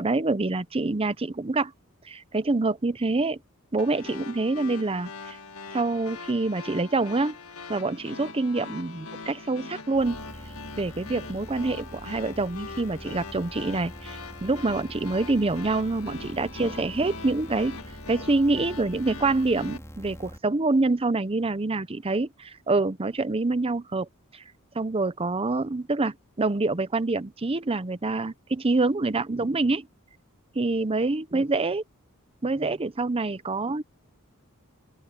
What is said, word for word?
đấy, bởi vì là chị nhà chị cũng gặp cái trường hợp như thế, bố mẹ chị cũng thế, cho nên là sau khi mà chị lấy chồng á, và bọn chị rút kinh nghiệm một cách sâu sắc luôn về cái việc mối quan hệ của hai vợ chồng. Khi mà chị gặp chồng chị này, lúc mà bọn chị mới tìm hiểu nhau, bọn chị đã chia sẻ hết những cái cái suy nghĩ rồi những cái quan điểm về cuộc sống hôn nhân sau này như nào như nào. Chị thấy ừ nói chuyện với nhau hợp, xong rồi có tức là đồng điệu về quan điểm, chí ít là người ta cái chí hướng của người ta cũng giống mình ấy, thì mới mới dễ mới dễ để sau này có